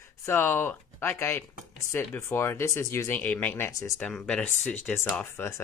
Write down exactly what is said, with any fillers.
So, like I said before, this is using a magnet system. Better switch this off first.